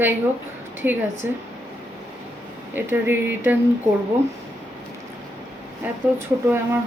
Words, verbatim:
যাই হোক ঠিক আছে, এটা রিটার্ন করব। এত ছোট আমার